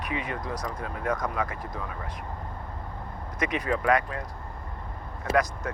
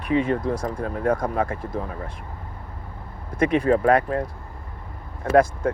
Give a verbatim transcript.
accuse you of doing something to them and they'll come knock at your door and arrest you. Particularly if you're a black man. And that's the,